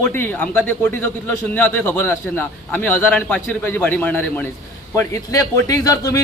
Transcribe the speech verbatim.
कोटी आमकां ते कोटीचो कितलो शून्य आहा तें खबर आसचें ना. आमी हजार आनी पांचशे रुपयाची भाडी मारणारे मनीस, पण इतले कोटीक जर तुम्ही